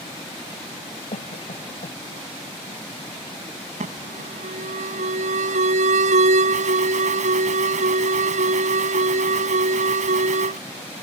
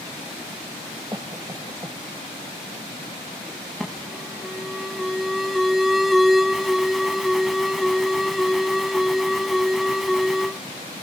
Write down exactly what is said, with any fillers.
(no speech)